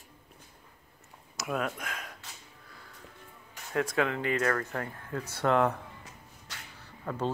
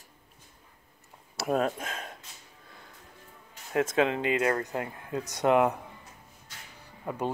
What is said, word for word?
But it's going to need everything. It's, uh, I believe.